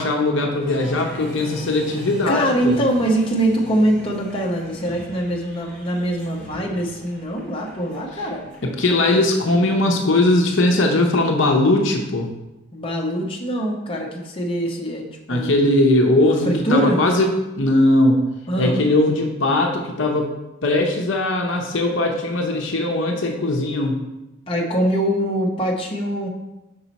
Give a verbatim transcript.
achar um lugar para viajar, porque eu tenho essa seletividade. Cara, então, mas e que nem tu comentou na Tailândia, será que não é mesmo na, na mesma vibe assim, não? Lá por lá, cara? É porque lá eles comem umas coisas diferenciadas. Já ouviu falar no balut, pô? Balut não, cara, o que, que seria esse? É, tipo, aquele ovo que tava quase... Não, ah. é aquele ovo de pato que tava prestes a nascer o patinho, mas eles tiram antes e cozinham. Aí come o patinho